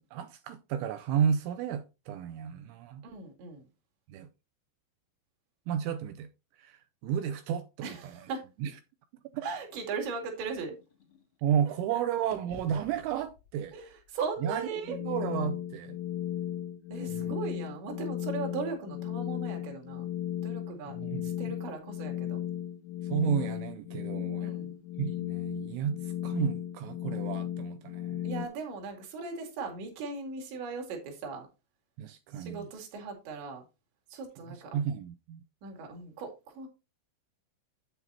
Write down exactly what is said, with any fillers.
暑かったから半袖やったんやんな。うんうん。で、まあ、ちらっと見て、腕太っと思ったもんね。筋トレしまくってるし。もう、これはもうダメかって。そんなやりきるにこれはって。え、すごいやん。まあ、でもそれは努力の賜物やけどな。努力うがしてるん、からこそやけど。そうやねんけど、やっぱうん。りね、威圧感か、これはって思ったいね。や、でもなんかそれでさ、眉間にしわ寄せてさ、確か仕に。事してはったら、ちょっとなんか、確かに。なんか、うんこ、こ、